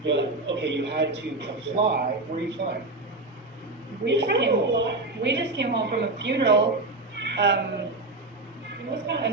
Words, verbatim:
But, okay, you had to fly. Where are you flying? We just came home. We just came home from a funeral. Um, it was kind of